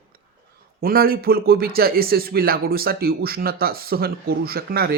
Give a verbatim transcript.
उन्हाळी फुलकोबीच्या यशस्वी लागवडीसाठी उष्णता सहन करू शकणारे